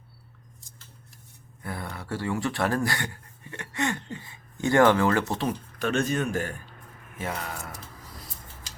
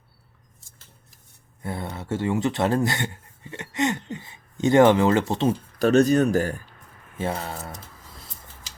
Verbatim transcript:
야, 그래도 용접 잘했네. 이래 하면 원래 보통 떨어지는데, 야.